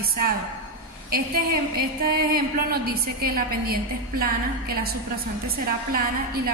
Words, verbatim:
Este, este ejemplo nos dice que la pendiente es plana, que la subrasante será plana y la